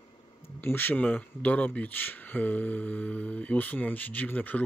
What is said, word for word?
musimy dorobić yy, i usunąć dziwne przeróbki